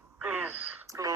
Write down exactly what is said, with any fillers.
Please, please.